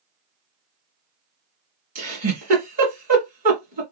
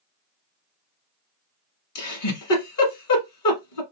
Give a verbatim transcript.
(no speech)